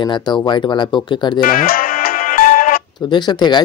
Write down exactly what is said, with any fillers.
देना तो व्हाइट वाला पे ओके कर देना है। तो देख सकते हैं गाइस